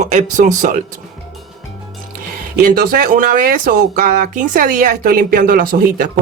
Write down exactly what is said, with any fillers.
Epsom Salt. Y entonces una vez o cada quince días estoy limpiando las hojitas.